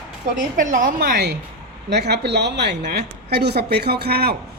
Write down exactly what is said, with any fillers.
ตัวนี้เป็นล้อใหม่นะครับเป็นล้อใหม่นะให้ดูสเปคคร่าว